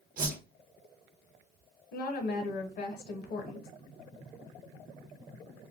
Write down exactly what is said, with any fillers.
Not a matter of vast importance.